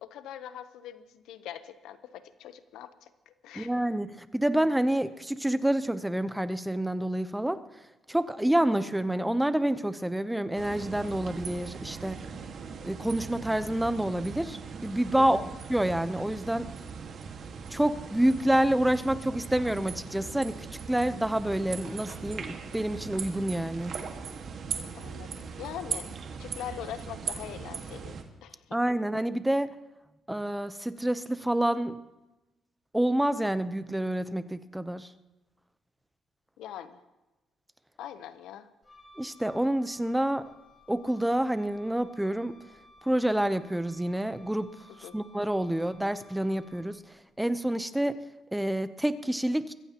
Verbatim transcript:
O kadar rahatsız edici değil gerçekten. Ufacık çocuk ne yapacak? Yani bir de ben hani küçük çocukları çok seviyorum kardeşlerimden dolayı falan. Çok iyi anlaşıyorum hani onlar da beni çok seviyor. Bilmiyorum enerjiden de olabilir işte e, konuşma tarzından da olabilir. Bir, bir bağ oluşuyor yani. O yüzden çok büyüklerle uğraşmak çok istemiyorum açıkçası. Hani küçükler daha böyle nasıl diyeyim benim için uygun yani. Yani küçüklerle uğraşmak daha eğlenceli. Aynen hani bir de e, stresli falan olmaz yani büyükleri öğretmekteki kadar. Yani aynen ya. İşte onun dışında okulda hani ne yapıyorum? Projeler yapıyoruz yine. Grup Hı hı. sunumları oluyor. Ders planı yapıyoruz. En son işte e, tek kişilik